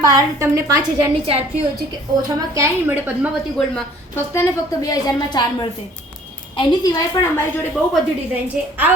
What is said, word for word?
બાર તમને પાંચ હજારની ચારથી ઓછી કે ઓછામાં ક્યાંય નહીં મળે. પદ્માવતી ગોલ્ડમાં ફક્ત ને ફક્ત બે હજારમાં ચાર મળશે. એની સિવાય પણ અમારી જોડે બહુ બધી ડિઝાઇન છે. આ